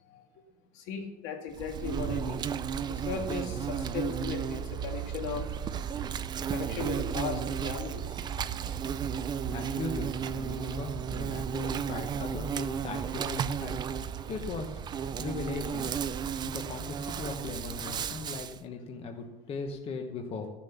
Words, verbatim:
See, that's exactly what I mean. Earth-based sustainability is a connection of connection with the past and present. Absolutely. Because both sides have the same scientific and spiritual revelation. The complexity of lemon, like anything I would taste it before.